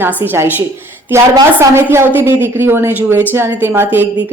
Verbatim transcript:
નાસી જાય છે. ત્યારબાદ સામેથી આવતી બે દીકરીઓને જુએ છે અને તેમાંથી એક દીકરી